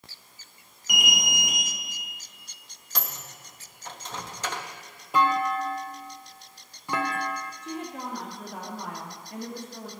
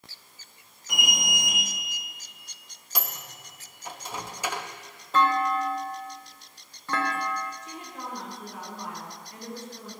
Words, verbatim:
She had gone on for about a mile, and it was growing